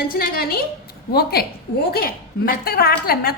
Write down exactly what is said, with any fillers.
దంచినా కానీ okay okay మెత్తగా రావట్లే మెత్త